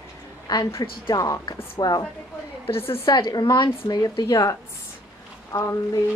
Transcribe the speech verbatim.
and pretty dark as well. But as I said, it reminds me of the yurts on the